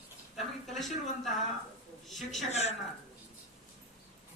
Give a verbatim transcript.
ತಮಗೆ ಕಲಿಸಿರುವಂತಹ ಶಿಕ್ಷಕರನ್ನ